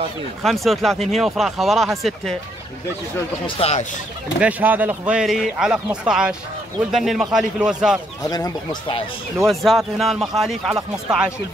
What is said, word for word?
خمسة وثلاثين هي وفراخها وراها ستة. البيش يزوج ب خمسة عشر. البيش هذا الخضيري على خمسة عشر، والذني المخاليف الوزات هذا هم ب خمسة عشر. الوزات هنا المخاليف على خمسة عشر.